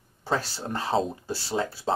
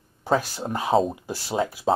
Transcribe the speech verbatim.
press and hold the select button